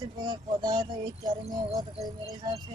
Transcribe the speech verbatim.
कोदा है तो एक चारे में होगा तो मेरे हिसाब से